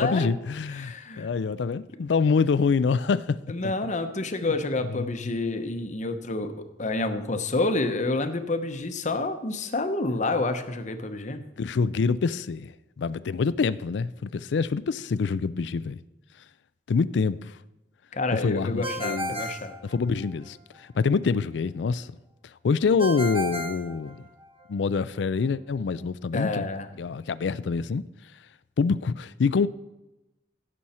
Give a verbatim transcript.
P U B G. Aí, ó, tá vendo? Não tá muito ruim, não. Não, não. Tu chegou a jogar P U B G em, em outro, em algum console? Eu lembro de P U B G só no celular, eu acho que eu joguei P U B G. Eu joguei no P C. Mas tem muito tempo, né? Foi no P C? Acho que foi no P C que eu joguei P U B G, velho. Tem muito tempo. Cara, eu, eu gostava, eu gostava. Não foi P U B G mesmo. Mas tem muito tempo que eu joguei, nossa. Hoje tem o, o Modern Warfare aí, né? O mais novo também, é... Que, é, que é aberto também, assim. Público. E com